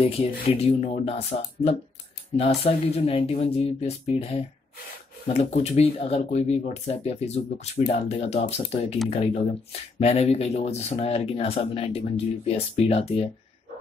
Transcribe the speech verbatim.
देखिए did you know NASA, मतलब NASA की जो नाइन्टी वन जी बी पे स्पीड है, मतलब कुछ भी अगर कोई भी व्हाट्सएप या फेसबुक पे कुछ भी डाल देगा तो आप सब तो यकीन कर ही लोगे। मैंने भी कई लोगों से सुना है यार कि नासा में नाइन्टी वन जी बी पे स्पीड आती है।